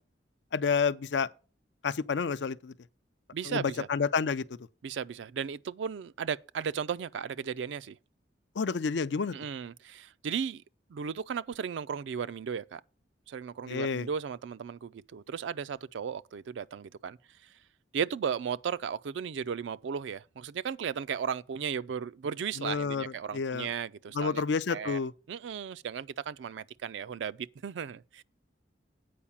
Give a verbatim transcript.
Ada bisa kasih pandangan nggak soal itu gitu ya? Bisa Ngebaca bisa. tanda-tanda gitu tuh? Bisa bisa, dan itu pun ada ada contohnya Kak, ada kejadiannya sih. Oh ada kejadian, gimana tuh? Mhm. Jadi, dulu tuh kan aku sering nongkrong di Warmindo ya Kak, sering nongkrong di Oke. Warmindo sama teman-temanku gitu. Terus ada satu cowok waktu itu datang gitu kan, dia tuh bawa motor Kak, waktu itu Ninja dua lima puluh ya, maksudnya kan kelihatan kayak orang punya ya, bor borjuis lah Bener, intinya, kayak orang iya. punya gitu, Bukan style-nya motor biasa tuh. keren mhm, sedangkan kita kan cuman matic-an ya, Honda Beat.